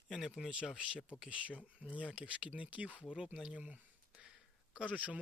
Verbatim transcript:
Я не помічав ще поки що ніяких шкідників, хвороб на ньому. Кажуть, що